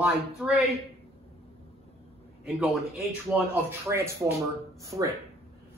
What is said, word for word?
line three, and go in H one of transformer three.